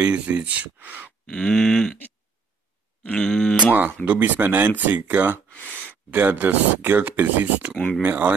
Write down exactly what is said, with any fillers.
Pisić. Mm. Do bist mein Einziger, der das Geld besitzt und mir